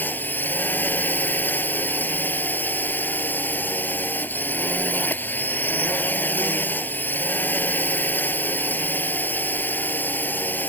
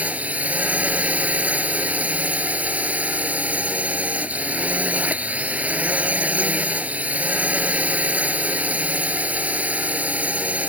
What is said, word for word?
(no speech)